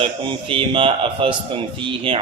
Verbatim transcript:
فيما أخذتم فيه